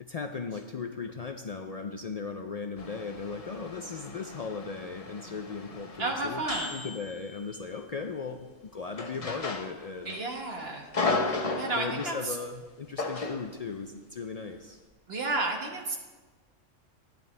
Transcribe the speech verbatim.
it's happened like two or three times now where I'm just in there on a random day and they're like, oh, this is this holiday in Serbian culture. Oh, have fun. Today. And I'm just like, okay, well, glad to be a part of it. And yeah. Yeah, no, I think just that's... have uh, interesting food too. It's, it's really nice. Yeah, I think it's